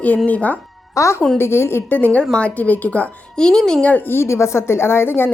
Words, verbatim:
എന്നിവ ആ ഹുണ്ടികയിൽ ഇട്ട് നിങ്ങൾ മാറ്റി വയ്ക്കുക. ഇനി നിങ്ങൾ ഈ ദിവസത്തിൽ, അതായത് ഞാൻ